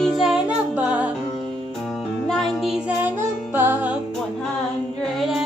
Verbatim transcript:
and above, nineties and above, one hundred